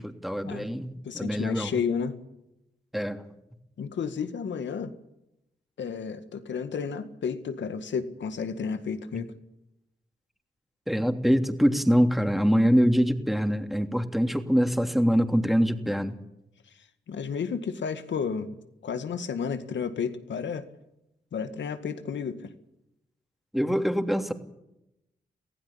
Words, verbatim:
tal é bem, é bem legal. Cheio, né? É. Inclusive, amanhã, é, tô querendo treinar peito, cara. Você consegue treinar peito comigo? Treinar peito? Putz, não, cara. Amanhã é meu dia de perna. É importante eu começar a semana com treino de perna. Mas mesmo que faz, pô, quase uma semana que treina peito, para, para treinar peito comigo, cara. Eu vou, eu vou pensar.